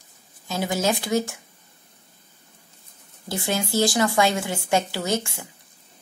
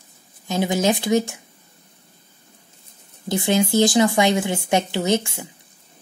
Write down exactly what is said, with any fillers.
and we're left with differentiation of y with respect to x.